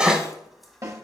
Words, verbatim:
(no speech)